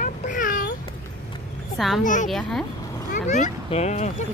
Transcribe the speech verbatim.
शाम हो गया है अभी।